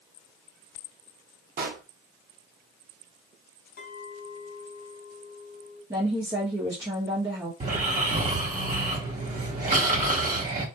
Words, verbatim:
Then he said he was turned unto health.